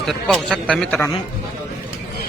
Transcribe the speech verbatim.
तर पाहू शकता मित्रांनो